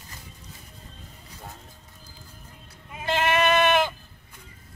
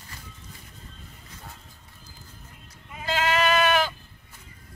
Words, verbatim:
(no speech)